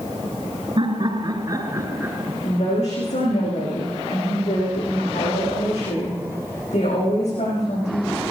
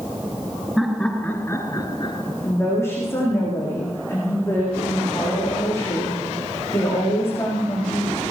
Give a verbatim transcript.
No, she's on Norway, and he worked in the Norway. They always come home.